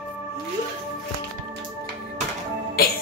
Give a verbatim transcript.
(no speech)